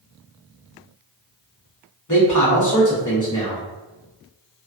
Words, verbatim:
They pot all sorts of things now.